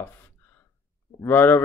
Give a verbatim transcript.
Right over